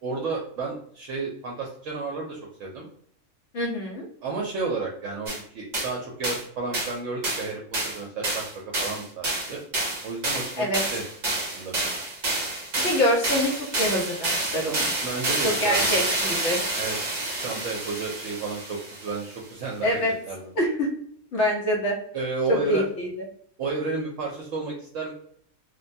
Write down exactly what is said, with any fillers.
Orada ben şey Fantastik Canavarlar'ı da çok sevdim. Hı hı. Ama şey olarak yani oradaki daha çok yaratık falan filan gördük ya Harry Potter'da mesela Şak Şak'a falan sadece. O yüzden hoşuma gitti Evet. aslında benim. Bir de görselini çok güzel hazırlamışlar onun. Bence de Çok güzeldi. gerçekçiydi. Evet. Çantaya koyacak şeyi falan çok bence çok güzeldi Evet. hareketlerdi. Bence de. Eee, o Çok evren keyifliydi. o evrenin bir parçası olmak ister